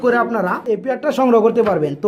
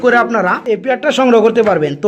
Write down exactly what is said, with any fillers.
করে আপনারা এই পেয়ারটা সংগ্রহ করতে পারবেন। তো